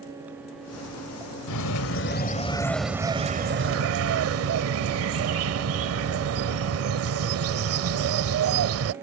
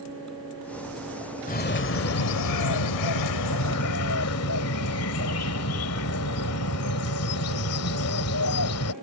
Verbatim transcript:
(no speech)